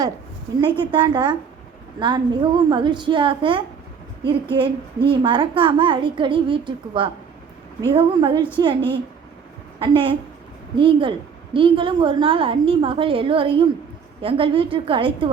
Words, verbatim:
இன்னைக்கு தாண்டா நான் மிகவும் மகிழ்ச்சியாக இருக்கேன். நீ மறக்காமல் அடிக்கடி வீட்டுக்கு வா. மிகவும் மகிழ்ச்சி அண்ணி. அண்ணே, நீங்கள் நீங்களும் ஒரு நாள் அண்ணி மகள் எல்லோரையும் எங்கள் வீட்டிற்கு அழைத்து